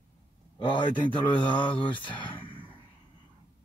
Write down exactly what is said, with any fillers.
Æ, ég tengdi alveg það, þú veist